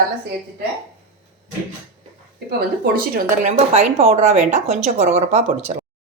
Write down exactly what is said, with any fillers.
அதெல்லாம் சேர்த்துட்டேன். இப்போ வந்து பொடிச்சிட்டு வந்துடலாம். ரொம்ப ஃபைன் பவுடராக வேண்டாம், கொஞ்சம் குறகுறப்பாக பொடிச்சிடலாம்.